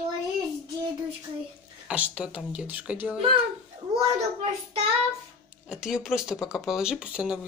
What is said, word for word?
с дедушкой. А что там дедушка делает? Мам, воду поставь. А ты ее просто пока положи, пусть она